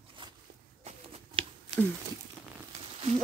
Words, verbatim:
Mm.